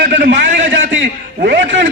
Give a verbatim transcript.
మాదిగ జాతి ఓట్లను